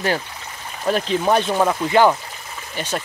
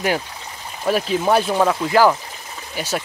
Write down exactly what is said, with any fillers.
dentro. Olha aqui, mais um maracujá, ó. Essa aqui